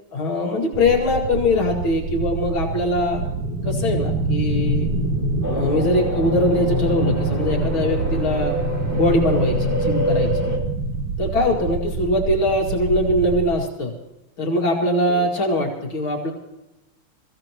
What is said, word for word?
हां, म्हणजे प्रेरणा कमी राहते किंवा मग आपल्याला कसं आहे ना, की अ, मी जर एक उदाहरण द्यायचं ठरवलं, की समजा एखाद्या व्यक्तीला बॉडी बनवायची, जिम करायची. तर काय होतं ना, की सुरुवातीला सगळं नवीन-नवीन असतं. तर मग आपल्याला छान वाटतं किंवा आपलं